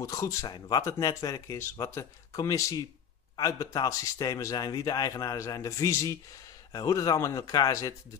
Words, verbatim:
moet goed zijn. Wat het netwerk is, wat de commissie uitbetaalsystemen zijn, wie de eigenaren zijn, de visie, uh, hoe dat allemaal in elkaar zit, de